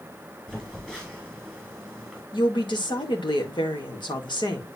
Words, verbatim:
You'll be decidedly at variance all the same.